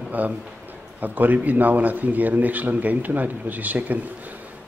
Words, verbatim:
Um, I've got him in now, and I think he had an excellent game tonight. It was his second